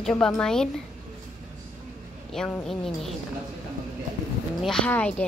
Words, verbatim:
Coba main yang ini nih, hide